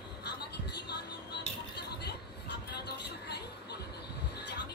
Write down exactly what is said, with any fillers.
আমাকে কি মান উন্নয়ন করতে হবে আপনারা দর্শকরাই বলে দেন।